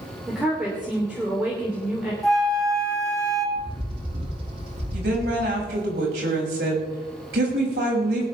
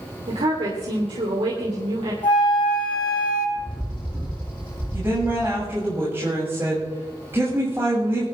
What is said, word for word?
The carpet seemed to awaken to new energy. He then ran after the butcher and said, "Give me five leaf